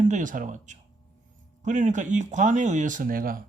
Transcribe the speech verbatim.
힘들게 살아왔죠. 그러니까 이 관에 의해서 내가